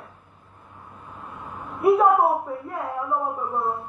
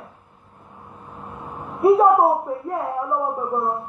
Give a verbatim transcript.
Jíjọ́ tó pè ní ẹ̀ ọlọ́wọ́ gbọgbọrọ.